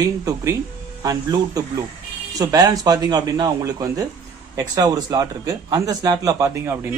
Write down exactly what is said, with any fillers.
green to green and blue to blue. So balance பாத்தீங்க அப்படினா உங்களுக்கு வந்து எக்ஸ்ட்ரா ஒரு ஸ்லாட் இருக்கு. அந்த ஸ்லாட்ல பாத்தீங்க அப்படினா